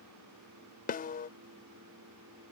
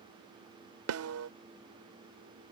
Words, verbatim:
(no speech)